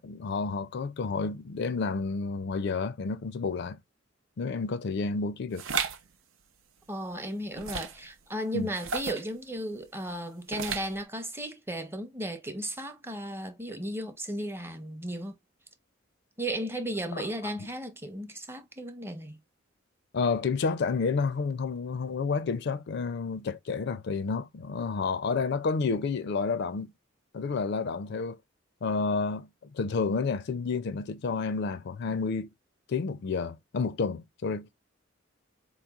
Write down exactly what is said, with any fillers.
họ họ có cơ hội để em làm ngoài giờ thì nó cũng sẽ bù lại, nếu em có thời gian bố trí được. Ồ, em hiểu rồi. Ờ, nhưng Ừ. mà ví dụ giống như ờ, Canada nó có siết về vấn đề kiểm soát ờ, ví dụ như du học sinh đi làm nhiều không? Như em thấy bây giờ Mỹ là đang khá là kiểm soát cái vấn đề này. Ờ, kiểm soát thì anh nghĩ nó không không không có quá kiểm soát ờ, chặt chẽ đâu, thì nó ờ, họ ở đây nó có nhiều cái loại lao động, tức là lao động theo ờ, thường thường ở nhà sinh viên thì nó sẽ cho em làm khoảng hai mươi tiếng một giờ, à, một tuần, sorry,